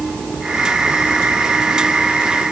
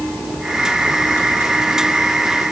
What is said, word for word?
(no speech)